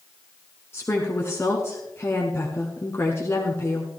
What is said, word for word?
Sprinkle with salt, cayenne pepper and grated lemon peel.